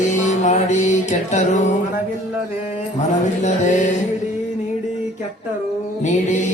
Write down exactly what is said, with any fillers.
ಮಾಡಿ ಕೆಟ್ಟರು ಮನವಿಲ್ಲದೆ ಮನವಿಲ್ಲದೆ ನೀಡಿ ನೀಡಿ ಕೆಟ್ಟರು ನೀಡಿ